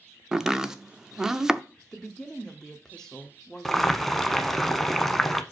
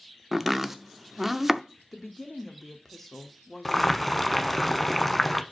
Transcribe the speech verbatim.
The beginning of the epistle was